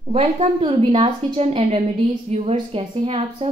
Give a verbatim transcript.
Welcome to रुबीनाज kitchen and remedies. Viewers, कैसे हैं आप सब?